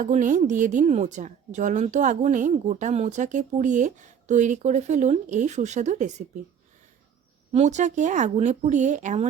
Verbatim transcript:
আগুনে দিয়ে দিন মোচা। জ্বলন্ত আগুনে গোটা মোচাকে পুড়িয়ে তৈরি করে ফেলুন এই সুস্বাদু রেসিপি। মোচাকে আগুনে পুড়িয়ে এমন